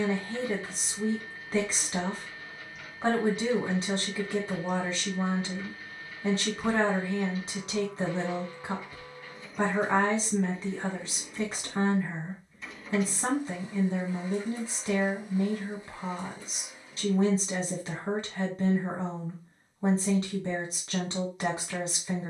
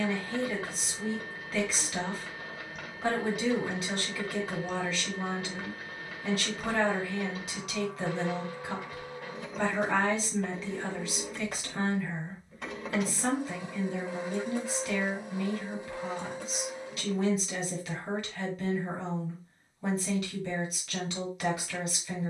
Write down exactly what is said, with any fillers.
And I hated the sweet, thick stuff, but it would do until she could get the water she wanted. And she put out her hand to take the little cup, but her eyes met the others fixed on her, and something in their malignant stare made her pause. She winced as if the hurt had been her own, when Saint Hubert's gentle, dexterous finger